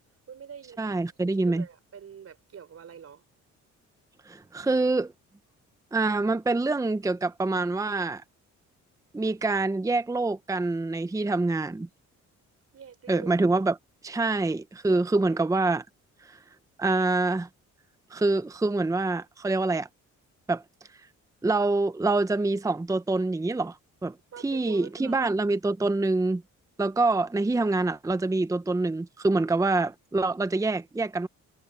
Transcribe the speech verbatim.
อุ๊ยไม่ได้ยินใช่เคยได้ยินไหม คืออะไรอะเป็นแบบเกี่ยวกับอะไรเหรอคืออ่ามันเป็นเรื่องเกี่ยวกับประมาณว่ามีการแยกโลกกันในที่ทำงานแยกเออโลกหมายถึงว่าแบบใช่คือคือเหมือนกับว่าอ่าคือคือเหมือนว่าเขาเรียกว่าอะไรอะแบบเราเราจะมีสองตัวตนอย่างนี้เหรอแบบที่ Multiverse ที่เหรอบ้านเรามีตัวตนหนึ่งแล้วก็ในที่ทำงานอ่ะเราจะมีอีกตัวตนหนึ่งคือเหมือนกับว่าเราเราจะแยกแยกกัน